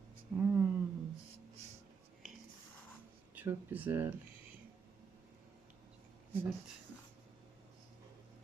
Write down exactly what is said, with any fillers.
Hmm. Çok güzel. Evet.